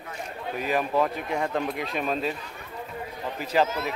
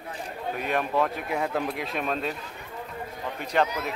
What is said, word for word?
तो ये हम पहुंच चुके हैं त्र्यंबकेश्वर मंदिर और पीछे आपको